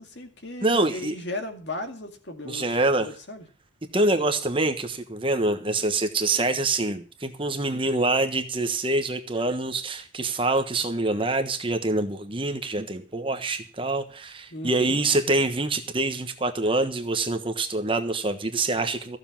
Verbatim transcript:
não sei o que. Não, e, e gera vários outros problemas. Gera. Sabe? E tem um negócio também que eu fico vendo nessas redes sociais, assim, ficam uns meninos lá de dezesseis, oito anos que falam que são milionários, que já tem Lamborghini, que já tem Porsche e tal. E aí Uhum. você tem vinte e três, vinte e quatro anos e você não conquistou nada na sua vida, você acha que